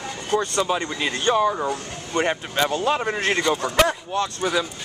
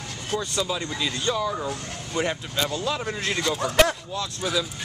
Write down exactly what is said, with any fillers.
Of course, somebody would need a yard or would have to have a lot of energy to go for walks with him.